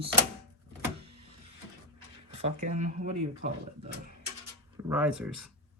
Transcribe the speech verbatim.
fucking, what do you call it, the risers.